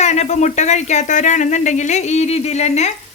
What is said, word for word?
ഇപ്പോൾ മുട്ട കഴിക്കാത്തവരാണെന്നുണ്ടെങ്കിൽ ഈ രീതിയിൽ തന്നെ